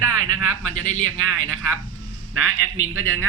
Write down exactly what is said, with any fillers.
ได้นะครับมันจะได้เรียกง่ายนะครับนะแอดมินก็จะง่าย